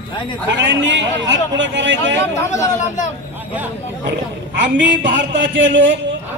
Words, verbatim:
सगळ्यांनी हात पुढे करायचं. आम्ही भारताचे लोक